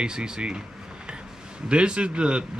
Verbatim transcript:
A C C. This is the